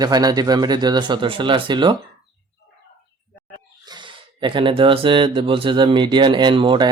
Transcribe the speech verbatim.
Final পেমেন্টে দুই হাজার সতেরো সালে আসছিল। এখানে দেওয়া আছে বলছে যে মিডিয়ান এন্ড মোড